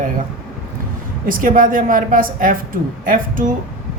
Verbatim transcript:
जाएगा। इसके बाद है हमारे पास एफ टू। F two